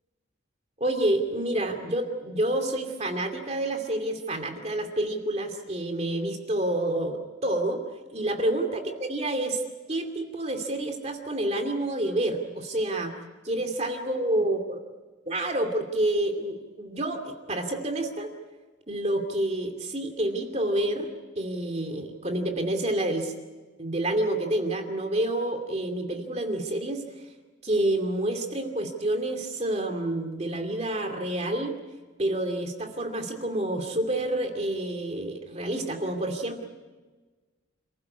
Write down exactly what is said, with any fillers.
Oye, mira, yo, yo soy fanática de las series, fanática de las películas, eh, me he visto todo y la pregunta que te haría es, ¿qué tipo de serie estás con el ánimo de ver? O sea, ¿quieres algo claro? Porque yo, para serte honesta, lo que sí evito ver, eh, con independencia de la del, del ánimo que tenga, no veo eh, ni películas ni series que muestren cuestiones um, de la vida real, pero de esta forma así como súper eh, realista, como por ejemplo,